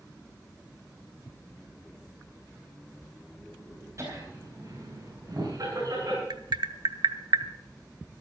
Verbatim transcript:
(no speech)